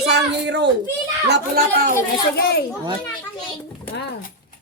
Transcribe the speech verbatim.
Sang hero. Lapu-lataw. Sige. What? Ah.